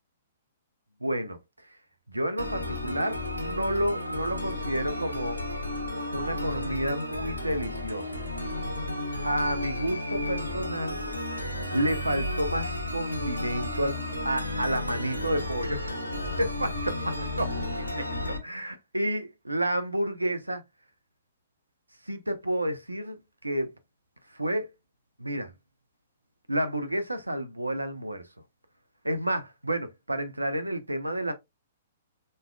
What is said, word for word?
Bueno, yo en lo particular no lo, no lo considero como una comida muy deliciosa. A mi gusto personal le faltó más condimento al- a, a la manito de pollo. Le faltó más condimento. Y la hamburguesa, sí te puedo decir que fue, mira, la hamburguesa salvó el almuerzo. Es más, bueno, para entrar en el tema de la